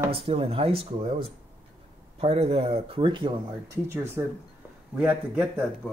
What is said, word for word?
I was still in high school. That was part of the curriculum. Our teacher said we had to get that book.